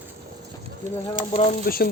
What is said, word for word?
Yine hemen buranın dışında